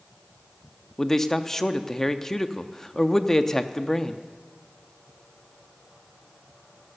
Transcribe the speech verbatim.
Would they stop short at the hairy cuticle, or would they attack the brain?